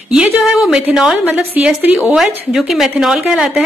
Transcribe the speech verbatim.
ये जो है वो मेथेनॉल मतलब C H three O H जो कि मेथेनॉल कहलाता है,